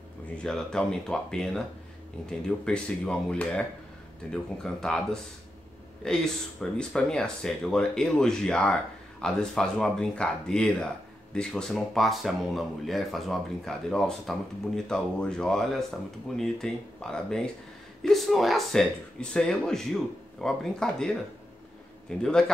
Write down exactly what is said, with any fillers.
Hoje em dia ela até aumentou a pena, entendeu? Perseguiu uma mulher, entendeu? Com cantadas. É isso, pra mim, isso pra mim é assédio. Agora, elogiar, às vezes fazer uma brincadeira, desde que você não passe a mão na mulher, fazer uma brincadeira, ó, oh, você tá muito bonita hoje, olha, você tá muito bonita, hein, parabéns. Isso não é assédio, isso é elogio, é uma brincadeira, entendeu? Daqui a